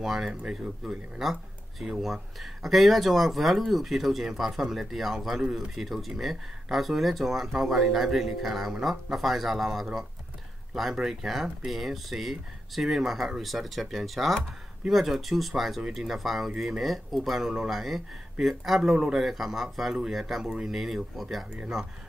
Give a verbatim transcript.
one နဲ့ make ကိုတွေ့လိမ့်မယ်နော် zero one အကယ်၍ကျွန်တော် value ကိုအဖြေထုတ်ခြင်းဘာထွက်မလဲတရားအောင် value ကိုအဖြေထုတ်ကြည့်မယ်ဒါဆိုရင်လည်းကျွန်တော်ကနောက်ကနေ line break လေးခံလာအောင်မယ်နော်နှစ် file စာလာမှာဆိုတော့ line break ခံပြီးရင် save save ပြီးမှ hard reset တစ်ချက်ပြန်ချပြီးမှကျွန်တော် choose file ဆိုပြီးဒီနှစ် file ကိုရွေးမယ် open လို့လုပ်လိုက်ရင်ပြီး app လုပ်လုပ်တဲ့အခါမှာ value ရဲ့ temporary name တွေကိုပေါ်ပြပြီးရနော်